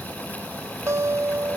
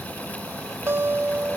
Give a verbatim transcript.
(no speech)